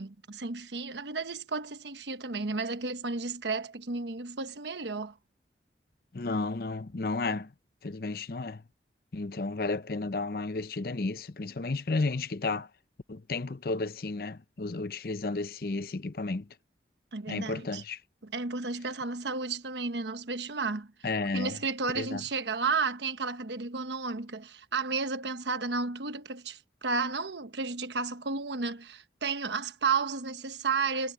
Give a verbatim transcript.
sem fio. Na verdade, esse pode ser sem fio também, né? Mas aquele fone discreto, pequenininho, fosse melhor. Não, não, não é. Infelizmente não é. Então vale a pena dar uma investida nisso, principalmente pra gente que tá o tempo todo assim, né? us- Utilizando esse, esse equipamento. É É verdade. importante. É importante pensar na saúde também, né? Não subestimar. Porque no É, escritório a gente exato. chega lá, tem aquela cadeira ergonômica, a mesa pensada na altura para para não prejudicar a sua coluna, tem as pausas necessárias.